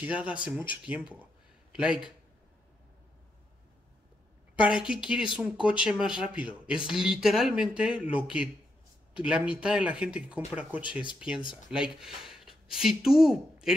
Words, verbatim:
dada hace mucho tiempo. Like, ¿para qué quieres un coche más rápido? Es literalmente lo que la mitad de la gente que compra coches piensa. Like, si tú eres